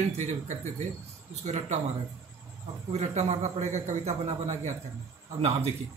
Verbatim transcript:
थे जब करते थे उसको रट्टा मारा था। अब कोई रट्टा मारना पड़ेगा, कविता बना बना के याद करना। अब ना आप देखिए